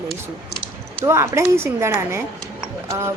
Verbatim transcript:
લઈશું. તો આપણે અહીં સિંગદાણાને